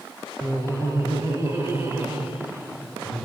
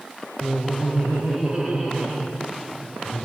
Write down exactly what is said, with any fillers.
(no speech)